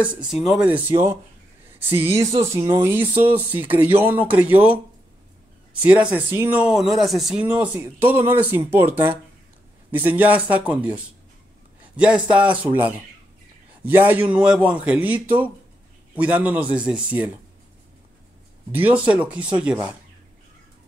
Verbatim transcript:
si no obedeció, si hizo, si no hizo, si creyó o no creyó, si era asesino o no era asesino, si todo no les importa. Dicen, ya está con Dios, ya está a su lado, ya hay un nuevo angelito cuidándonos desde el cielo. Dios se lo quiso llevar.